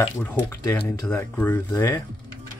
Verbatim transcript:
That would hook down into that groove there.